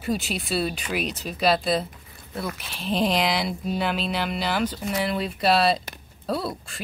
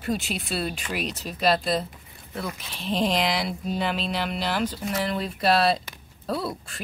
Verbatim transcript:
Poochie food treats. We've got the little canned nummy num nums, and then we've got, oh,